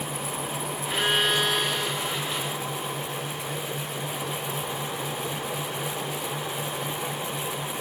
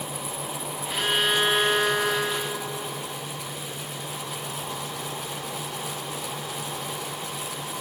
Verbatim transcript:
(no speech)